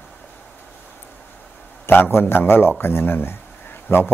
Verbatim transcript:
ต่างคนต่างก็หลอกกันอย่างนั้นแหละหลวงพ่อ